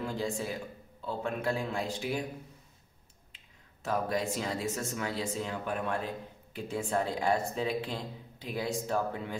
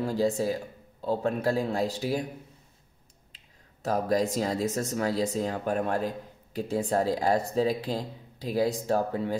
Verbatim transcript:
जैसे ओपन कर लेंगे गाइस, ठीक है। तो आप गाइस यहाँ देख सकते हैं जैसे यहाँ पर हमारे कितने सारे ऐप्स दे रखे हैं, ठीक है। तो आप इनमें